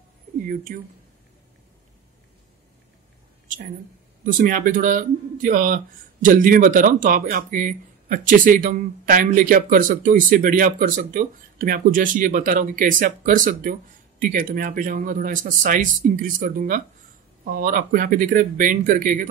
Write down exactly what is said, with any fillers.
YouTube channel. दोस्तों यहाँ पे थोड़ा जल्दी में बता रहा हूँ, तो आप आपके अच्छे से एकदम टाइम लेके आप कर सकते हो, इससे बढ़िया आप कर सकते हो। तो मैं आपको जस्ट ये बता रहा हूँ कि कैसे आप कर सकते हो, ठीक है। तो मैं यहाँ पे जाऊँगा, थोड़ा इसका साइज इंक्रीज कर दूंगा और आपको यहाँ पे दिख रहा है बेंड करके,